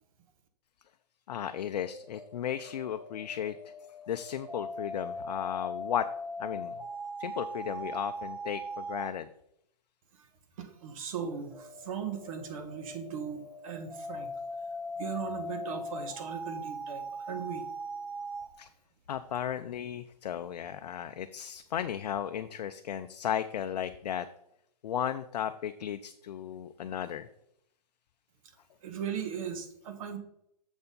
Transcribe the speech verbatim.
Ah, it is. It makes you appreciate the simple freedom. Uh, what I mean, simple freedom we often take for granted. So, from the French Revolution to Anne Frank, we are on a bit of a historical deep dive, aren't we? Apparently, so yeah, uh, it's funny how interest can cycle like that. One topic leads to another. It really is. I find